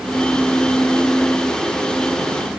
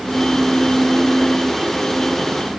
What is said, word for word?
(no speech)